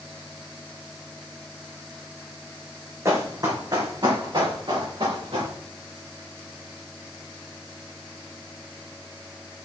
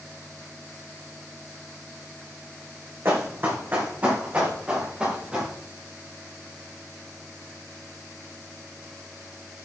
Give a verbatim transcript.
(no speech)